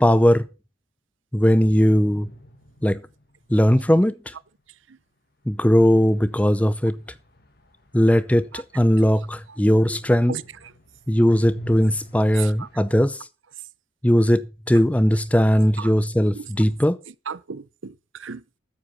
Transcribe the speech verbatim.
power when you like learn from it, grow because of it, let it unlock your strengths, use it to inspire others, use it to understand yourself deeper.